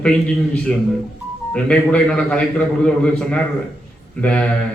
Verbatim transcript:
painting museum ரெண்டையும் கூட என்னோட கதைக்கிற பொழுது ஒரு சொன்னார், இந்த